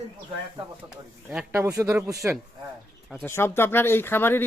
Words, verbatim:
একটা বছর ধরে পুষছেন? আচ্ছা, সব তো আপনার এই খামারেরই?